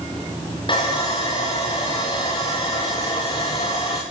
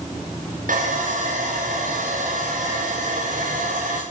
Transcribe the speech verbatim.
(no speech)